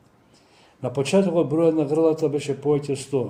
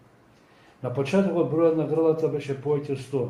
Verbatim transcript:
На початок от броя на крилата беше повеќе сто,